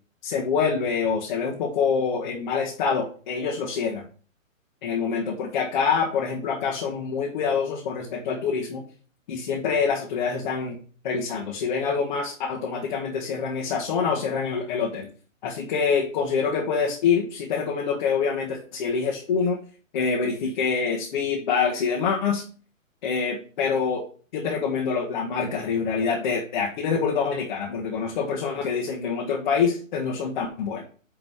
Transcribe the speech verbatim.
se vuelve o se ve un poco en mal estado, ellos lo cierran en el momento, porque acá, por ejemplo, acá son muy cuidadosos con respecto al turismo y siempre las autoridades están revisando. Si ven algo más, automáticamente cierran esa zona o cierran el, el hotel. Así que considero que puedes ir. Sí te recomiendo que obviamente si eliges uno, que verifiques feedbacks y demás, eh, pero yo te recomiendo lo- la marca Río en realidad de, de aquí de República Dominicana, porque conozco personas que dicen que en otros países no son tan buenos.